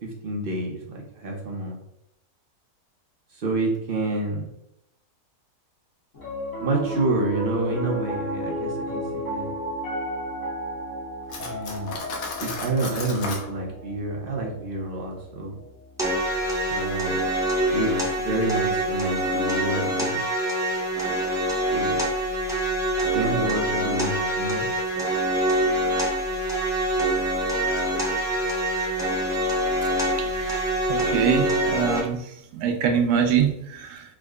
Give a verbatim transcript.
fifteen days, like half a month. So it can mature, you know, in a way. I I guess I can say that. And I don't, I don't know if you like beer. I like beer a lot, so uh, it's very nice to have beer. It can work on it, you know. Okay, um, I can imagine.